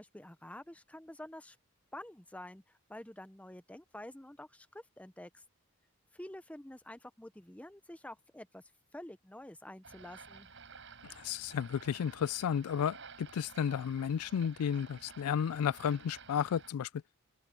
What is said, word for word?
Beispiel Arabisch kann besonders spannend sein, weil du dann neue Denkweisen und auch Schrift entdeckst. Viele finden es einfach motivierend, sich auf etwas völlig Neues einzulassen. Das ist ja wirklich interessant. Aber gibt es denn da Menschen, denen das Lernen einer fremden Sprache zum Beispiel